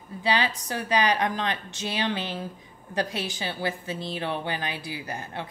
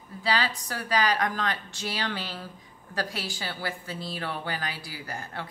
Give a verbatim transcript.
That's so that I'm not jamming the patient with the needle when I do that,